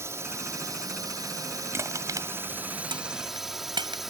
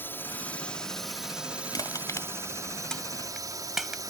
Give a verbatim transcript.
(no speech)